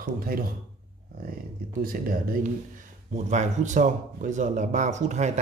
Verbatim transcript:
không thay đổi. Đấy, thì tôi sẽ để đây một vài phút sau. Bây giờ là ba phút hai mươi tám.